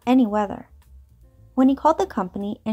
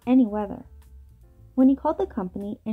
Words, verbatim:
any weather. When he called the company and